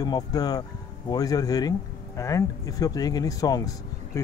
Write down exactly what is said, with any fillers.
of the voice you are hearing, and if you are playing any songs.